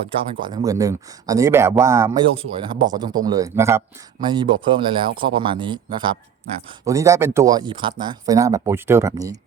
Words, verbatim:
พันเก้าพันกว่าทั้งหมื่นหนึ่งอันนี้แบบว่าไม่โลกสวยนะครับบอกกันตรงๆเลยนะครับไม่มีบวกเพิ่มอะไรแล้วข้อประมาณนี้นะครับอ่ะตัวนี้ได้เป็นตัว อี พัท นะไฟหน้าแบบโปรเจคเตอร์แบบนี้